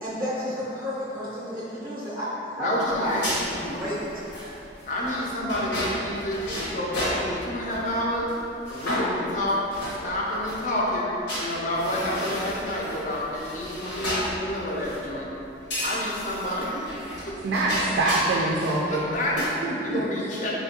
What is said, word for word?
And Bex is the perfect person to introduce it. I, that was like, wait, I need somebody to introduce it. So, two and a half hours, we're going to talk, stop and talking about what happened last night, about the eating and whatever. I need somebody to not stop and talk, but not, you're going to be checked.